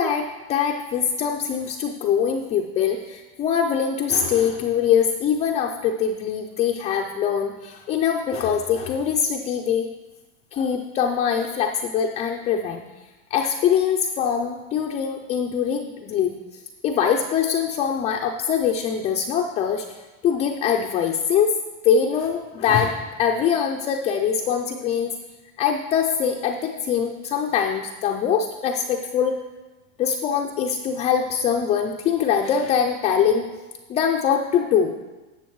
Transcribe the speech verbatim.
That, that wisdom seems to grow in people who are willing to stay curious even after they believe they have learned enough because the curiosity will keep the mind flexible and prevent experience from tutoring into rigged belief. A wise person from my observation does not rush to give advice since they know that every answer carries consequence. At the same, at the same, sometimes the most respectful response is to help someone think rather than telling them what to do.